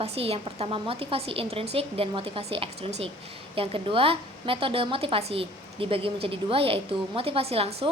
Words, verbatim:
motivasi. Yang pertama motivasi intrinsik dan motivasi ekstrinsik. Yang kedua metode motivasi dibagi menjadi dua, yaitu motivasi langsung